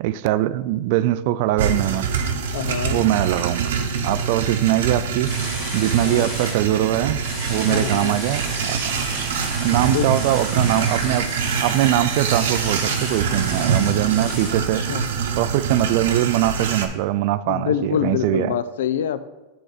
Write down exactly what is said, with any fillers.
एक stable business को खड़ा करने में वो मैं लगाऊंगा। आपका बस इतना है कि आपकी जितना भी आपका तजुर्बा है वो मेरे काम आ जाए। नाम क्या होता है अपना नाम अपने अपने नाम से ट्रांसपोर्ट हो सकते, कोई इशू नहीं आएगा मुझे। मैं पीछे से प्रॉफिट से मतलब, मुझे मुनाफे से मतलब है, मुनाफा आना चाहिए कहीं से भी आए। बात सही है। आप